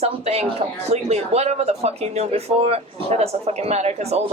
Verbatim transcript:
something completely, whatever the fuck you knew before, that doesn't fucking matter, because all